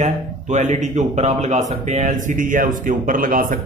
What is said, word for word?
है तो एलईडी के ऊपर आप लगा सकते हैं, एलसीडी है उसके ऊपर लगा सकते हैं।